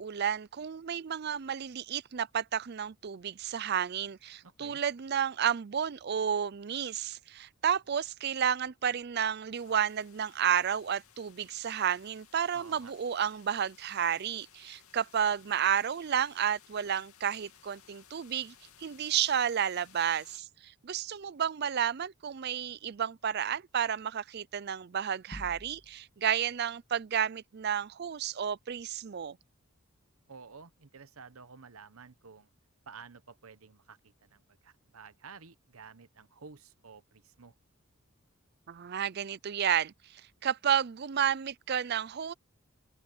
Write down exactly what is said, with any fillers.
ulan kung may mga maliliit na patak ng tubig sa hangin Okey. tulad ng ambon o mist. Tapos kailangan pa rin ng liwanag ng araw at tubig sa hangin para Oo nga. mabuo ang bahaghari. Kapag maaraw lang at walang kahit konting tubig, hindi siya lalabas. Gusto mo bang malaman kung may ibang paraan para makakita ng bahaghari gaya ng paggamit ng hose o prismo? Oo, interesado ako malaman kung paano pa puwedeng makakita ng bagha bahaghari gamit ang hose o prismo. Ah, ganito yan. Kapag gumamit ka ng hose